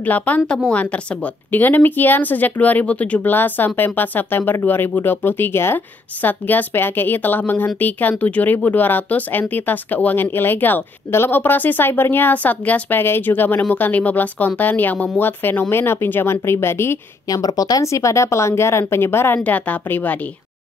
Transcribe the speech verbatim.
delapan temuan tersebut. Dengan demikian, sejak dua ribu tujuh belas sampai empat September dua ribu dua puluh tiga, Satgas P A K I telah menghentikan tujuh ribu dua ratus entitas keuangan ilegal. Dalam operasi cybernya, Satgas P A K I juga menemukan lima belas konten yang memuat fenomena pinjaman pribadi yang berpotensi pada pelanggaran penyebaran data pribadi.